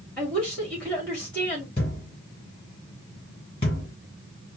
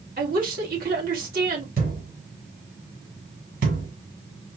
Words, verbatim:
I wish that you could understand.